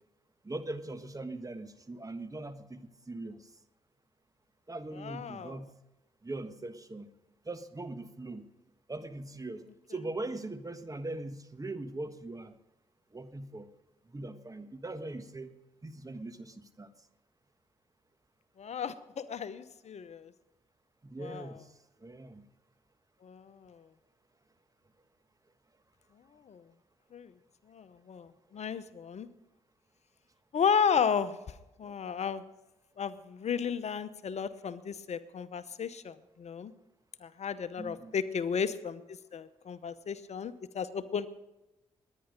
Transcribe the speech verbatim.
Not everything on social media is true, and you don't have to take it serious. That's what you need to not Oh, be on deception. Just go with the flow. Don't take it serious. So, but when you see the person and then it's real with what you are working for, good and fine. That's when you say this is when the relationship starts. wow. Are you serious? Wow. Yes, I am. Wow. Oh, great. Wow. Wow. Nice one. Wow. Wow. I've, I've really learned a lot from this uh, conversation. You know, I had a lot of takeaways from this uh, conversation. It has opened